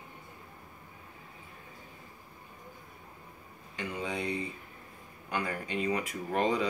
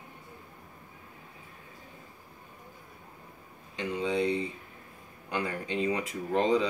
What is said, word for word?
and lay on there, and you want to roll it up